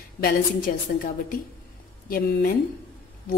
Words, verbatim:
balancing చేస్తాం కాబట్టి MN